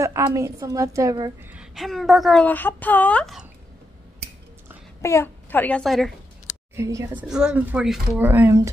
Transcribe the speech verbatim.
I made some leftover hamburger la hapa. But yeah, talk to you guys later. Okay, you guys, it's eleven forty-four. I am